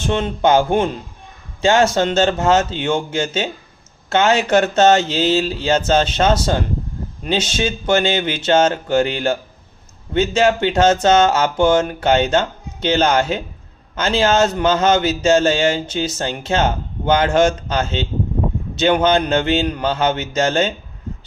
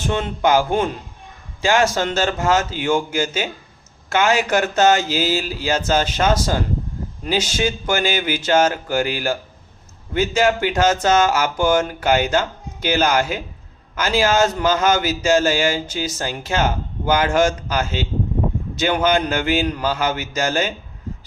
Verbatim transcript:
पाहून त्या संदर्भात योग्य ते काय करता येईल याचा शासन निश्चितपणे विचार करील. विद्यापीठाचा आपण कायदा केला आहे आणि आज महाविद्यालयांची संख्या वाढत आहे. जेव्हा नवीन महाविद्यालय